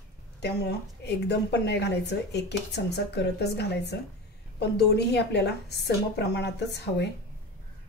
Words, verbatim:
त्यामुळं एकदम पण नाही घालायचं, एक एक चमचा करतच घालायचं, पण दोन्हीही आपल्याला सम प्रमाणातच हवंय।